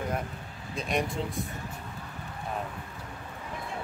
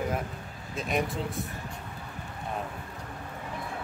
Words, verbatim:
At the entrance. Um,